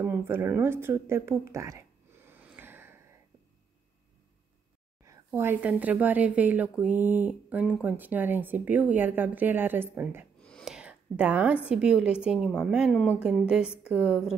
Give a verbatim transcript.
în felul nostru. Te pup tare! O altă întrebare: vei locui în continuare în Sibiu? Iar Gabriela răspunde: da, Sibiul este inima mea, nu mă gândesc